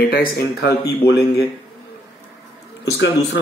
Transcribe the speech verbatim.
Lattice enthalpy बोलेंगे। उसका दूसरा